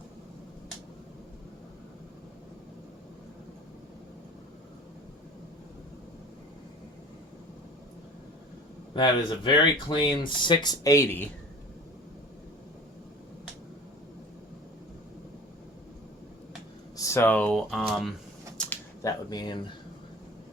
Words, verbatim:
That is a very clean six eighty. So um, that would mean